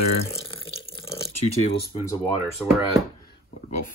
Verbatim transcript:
two tablespoons of water. So we're at what, about